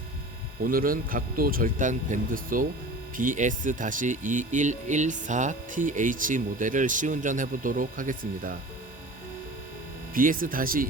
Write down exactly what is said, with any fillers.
오늘은 각도 절단 밴드소 비 에스 이일일사 티 에이치 모델을 시운전 해보도록 하겠습니다. 비 에스